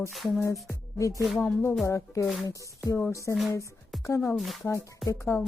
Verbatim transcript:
ve devamlı olarak görmek istiyorsanız kanalımı takipte kalmayı